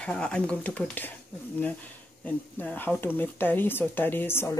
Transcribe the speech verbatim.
Uh, I'm going to put uh, uh, how to make tari. So tari is already